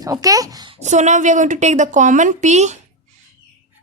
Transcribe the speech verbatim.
Okay, so now we are going to take the common P.